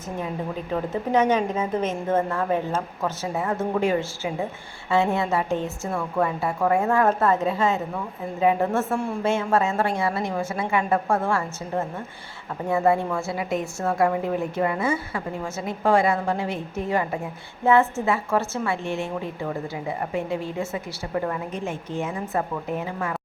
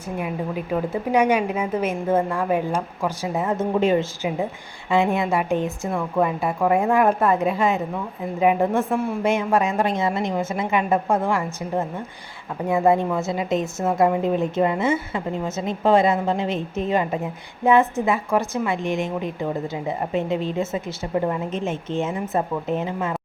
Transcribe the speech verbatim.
ഞണ്ടും കൂടി ഇട്ട് കൊടുത്ത് പിന്നെ ആ ഞണ്ടിനകത്ത് വെന്ത് വന്ന ആ വെള്ളം കുറച്ചുണ്ടായിരുന്നു, അതും കൂടി ഒഴിച്ചിട്ടുണ്ട്. അങ്ങനെ ഞാൻ എന്താ ടേസ്റ്റ് നോക്കുവാൻ കേട്ടോ. കുറേ നാളത്തെ ആഗ്രഹമായിരുന്നു. രണ്ട് മൂന്ന് ദിവസം മുമ്പേ ഞാൻ പറയാൻ തുടങ്ങി, കാരണം നിമോചനം കണ്ടപ്പോൾ അത് വാങ്ങിച്ചിട്ട് വന്ന്. അപ്പം ഞാൻ അതാ നിമോചനെ ടേസ്റ്റ് നോക്കാൻ വേണ്ടി വിളിക്കുവാണ്. അപ്പോൾ നിമോചനെ ഇപ്പോൾ വരാമെന്ന് പറഞ്ഞ് വെയിറ്റ് ചെയ്യുവാണ് കേട്ടോ. ഞാൻ ലാസ്റ്റ് ഇതാ കുറച്ച് മല്ലിയിലയും കൂടി ഇട്ട് കൊടുത്തിട്ടുണ്ട്. അപ്പോൾ എൻ്റെ വീഡിയോസൊക്കെ ഇഷ്ടപ്പെടുവാണെങ്കിൽ ലൈക്ക് ചെയ്യാനും സപ്പോർട്ട് ചെയ്യാനും